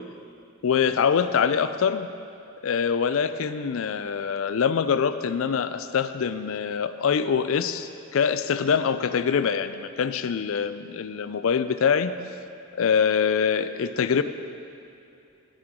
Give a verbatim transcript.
واتعودت عليه أكتر، آآ ولكن لمّا جرّبت إن أنا أستخدم iOS كاستخدام أو كتجربة يعني، ما كانش ال الموبايل بتاعي، آآ التجربة